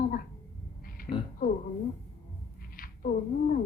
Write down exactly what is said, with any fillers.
ศูนย์ศูนย์หนึ่ง